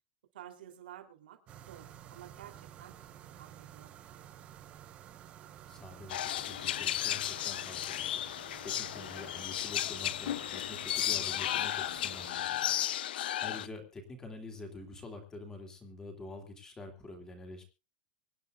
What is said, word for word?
Bu tarz yazılar bulmak zor ama gerçekten çok ilham verici. Sahnedeki gerçekten farklı. Gerçekten anlaşılır ve metni kötü bir hale getirmek açısından. Ayrıca teknik analizle duygusal aktarım arasında doğal geçişler kurabilen eleş-